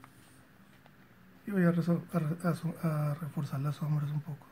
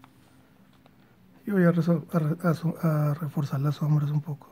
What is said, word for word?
Y voy a, a, a, a reforzar las sombras un poco.